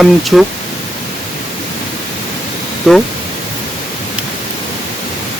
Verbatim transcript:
Amchuk to